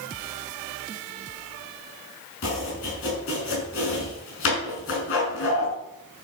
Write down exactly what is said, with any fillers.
(no speech)